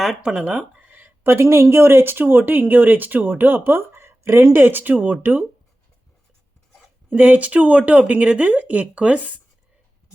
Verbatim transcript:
Add பண்ணலாம். பார்த்திங்கன்னா இங்கே ஒரு ஹெச் டூ ஓ டூ, இங்கே ஒரு ஹெச் டூ ஓ டூ, அப்போது ரெண்டு ஹெச் டூ ஓ டூ. இந்த ஹெச் டூ ஓ டூ அப்படிங்கிறது எக்வஸ்